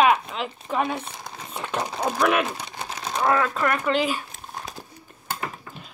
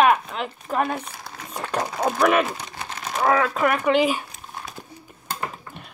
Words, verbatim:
Uh, I'm gonna open it uh, correctly.